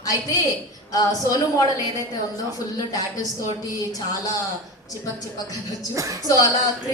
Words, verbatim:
అయితే సోను మోడల్ ఏదైతే ఉందో ఫుల్ టాటూస్ తోటి చాలా చిపక్ చిపక్ అనొచ్చు. సో అలా